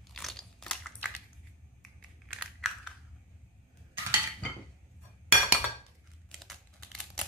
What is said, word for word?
(no speech)